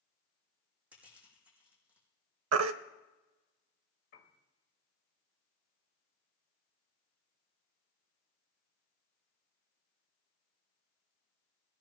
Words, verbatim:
(no speech)